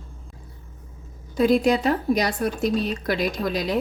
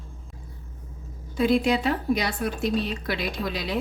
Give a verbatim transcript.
तर इथे आता गॅसवरती मी एक कढई ठेवलेली आहे.